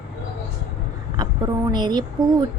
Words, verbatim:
அப்புறம் நிறைய பூ விட்டு